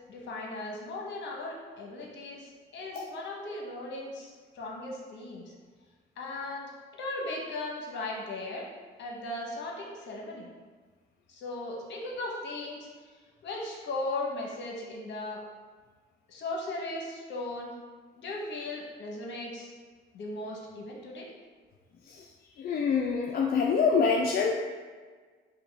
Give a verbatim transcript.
define us more than our abilities is one of the learning's strongest themes. And it all becomes right there at the sorting ceremony. So, speaking of themes, which core message in the Sorcerer's Stone do you feel resonates the most even today? Hmm, when you mentioned